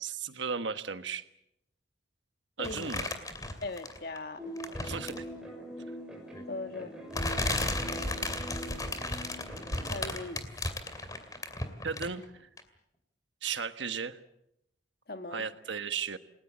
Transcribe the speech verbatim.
Sıfırdan başlamış. Acun mu? Evet ya. Doğru. Kadın şarkıcı. Tamam. Hayatta yaşıyor.